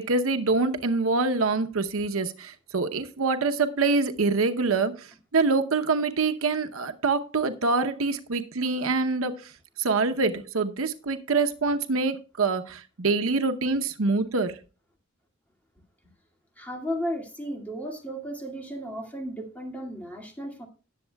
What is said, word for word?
because they don't involve long procedures. So, if water supply is irregular, the local committee can uh, talk to authorities quickly and uh, solve it. So, this quick response make uh, daily routine smoother. However, see, those local solutions often depend on national funds.